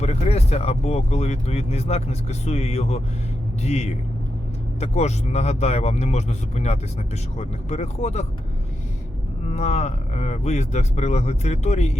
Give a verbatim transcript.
перехрестя або коли відповідний знак не скасує його дію. Також, нагадаю вам, не можна зупинятись на пішохідних переходах, на виїздах з прилеглих територій